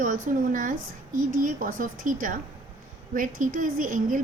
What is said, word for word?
also known as E D A cos of theta, where theta is the angle